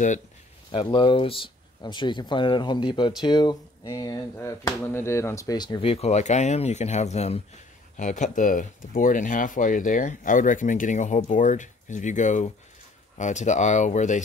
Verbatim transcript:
it at Lowe's. I'm sure you can find it at Home Depot too. And uh, if you're limited on space in your vehicle like I am, you can have them uh, cut the, the board in half while you're there. I would recommend getting a whole board, because if you go uh, to the aisle where they